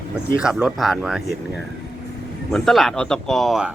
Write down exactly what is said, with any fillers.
เมื่อกี้ขับรถผ่านมาเห็นไงเหมือนตลาดอตกอ่ะ